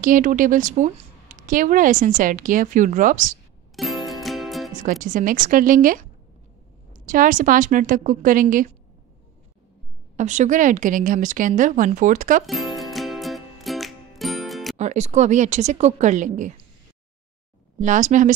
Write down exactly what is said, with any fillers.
किए to table spoon kewra essence add किया few drops. इसको अच्छे से मिक्स कर लेंगे, चार से पाँच मिनट तक कुक करेंगे। अब शुगर ऐड करेंगे हम इसके अंदर वन फोर्थ कप और इसको अभी अच्छे से कुक कर लेंगे। लास्ट में हम